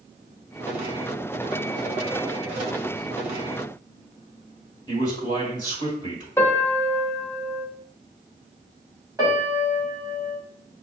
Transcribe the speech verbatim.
He was gliding swiftly